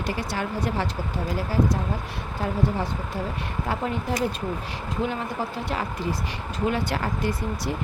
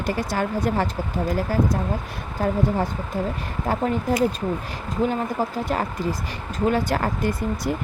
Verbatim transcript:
এটাকে চার ভাজে ভাজ করতে হবে, লেখা আছে চার ভাজ, চার ভাজে ভাজ করতে হবে। তারপর নিতে হবে ঝোল, ঝোল আমাদের কত আছে আটত্রিশ, ঝোল আছে আটত্রিশ ইঞ্চি।